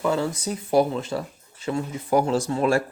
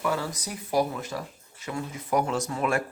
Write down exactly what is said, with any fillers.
Parando-se em fórmulas, tá? Chamamos de fórmulas moleculares.